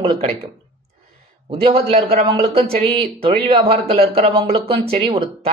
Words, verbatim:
உங்களுக்கு கிடைக்கும். உத்தியோகத்தில் இருக்கிறவங்களுக்கும் சரி, தொழில் வியாபாரத்தில் இருக்கிறவங்களுக்கும் சரி, ஒரு